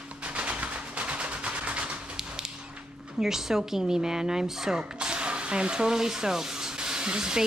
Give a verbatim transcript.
You're soaking me, man. I'm soaked. I am totally soaked. I'm just